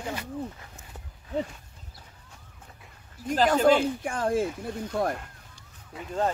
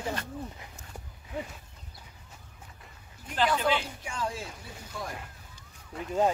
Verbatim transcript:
Ini kan soal nikah, eh, ini tim koi.